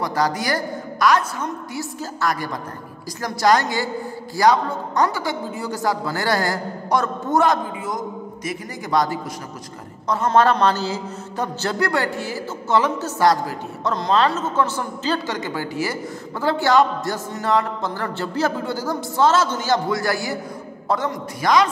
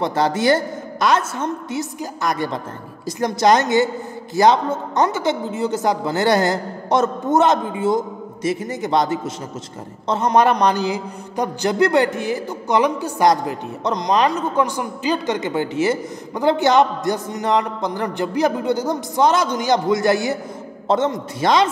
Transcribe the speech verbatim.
बता दिए। आज हम तीस के आगे बताएंगे, इसलिए हम चाहेंगे कि आप लोग अंत तक वीडियो के साथ बने रहें और पूरा वीडियो देखने के बाद ही कुछ ना कुछ करें। और हमारा मानिए तब जब भी बैठिए तो कलम के साथ बैठिए और माइंड को कंसंट्रेट करके बैठिए। मतलब कि आप दस मिनट पंद्रह मिनट जब भी आप वीडियो देखते एकदम सारा दुनिया भूल जाइए और एकदम ध्यान